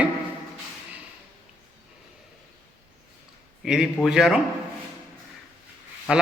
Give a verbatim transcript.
ఇది పూజారం.